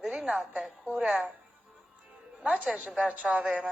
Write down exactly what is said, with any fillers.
Dirîna te kur e, naçe ji ber çavê me.